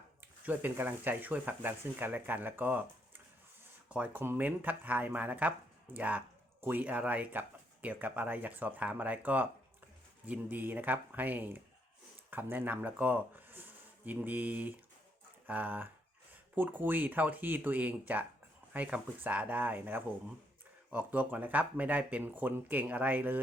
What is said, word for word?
ช่วยเป็นกำลังใจช่วยผลักดันซึ่งกันและกันแล้วก็คอยคอมเมนต์ทักทายมานะครับอยากคุยอะไรกับเกี่ยวกับอะไรอยากสอบถามอะไรก็ยินดีนะครับให้คำแนะนำแล้วก็ยินดีพูดคุยเท่าที่ตัวเองจะให้คำปรึกษาได้นะครับผมออกตัวก่อนนะครับไม่ได้เป็นคนเก่งอะไรเลย